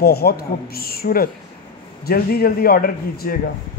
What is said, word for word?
बहुत खूबसूरत, जल्दी जल्दी ऑर्डर कीजिएगा।